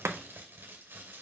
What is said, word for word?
(no speech)